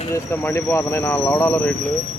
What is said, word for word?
చూస్తే మండిపోతున్నాయి నా లవడాల రేట్లు.